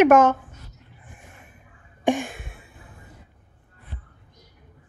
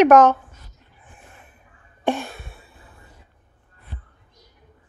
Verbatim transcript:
Ball.